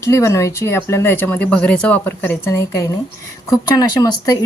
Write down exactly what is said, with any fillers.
इडली बनवायची आपल्याला, याच्यामध्ये भगरेचा वापर करायचा नाही, काही नाही. खूप छान असे मस्त